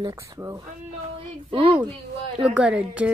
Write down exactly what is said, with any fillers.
Next row. I know exactly Ooh, what we got a dirt.